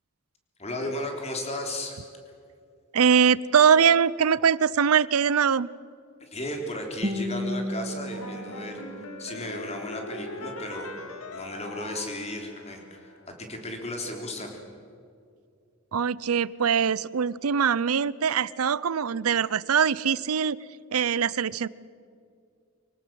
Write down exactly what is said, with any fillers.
Hola, Débora, ¿cómo estás? Eh, ¿todo bien? ¿Qué me cuentas, Samuel? ¿Qué hay de nuevo? Bien, por aquí llegando a la casa y viendo a ver si me veo una buena película, pero no me logro decidir. Me- ¿A ti qué películas te gustan? Oye, pues últimamente ha estado como, de verdad, ha estado difícil eh, la selección